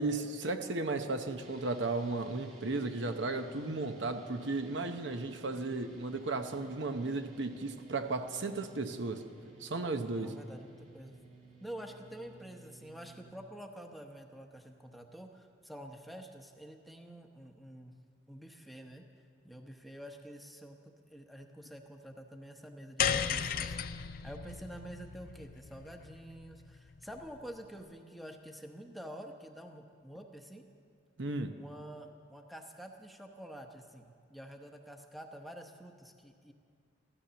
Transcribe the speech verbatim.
Isso, será que seria mais fácil a gente contratar uma, uma empresa que já traga tudo montado? Porque imagina a gente fazer uma decoração de uma mesa de petisco para quatrocentas pessoas, só nós dois. Na verdade, muita coisa. Não, eu acho que tem uma empresa assim, eu acho que o próprio local do evento lá que a gente contratou, o salão de festas, ele tem um, um, um buffet, né? E o buffet eu acho que eles são, a gente consegue contratar também essa mesa de petisco. Aí eu pensei na mesa ter o quê? Ter salgadinhos. Sabe uma coisa que eu vi que eu acho que ia ser muito da hora, que dá um, um up assim? Hum. Uma, uma cascata de chocolate assim. E ao redor da cascata várias frutas que...